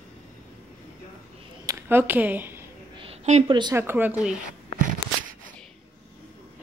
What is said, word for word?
Okay, let me put this out correctly.